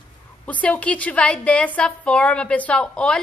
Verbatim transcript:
O seu kit vai dessa forma, pessoal. Olha